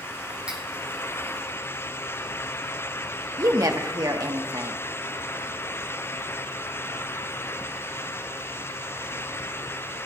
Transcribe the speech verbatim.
You never hear anything.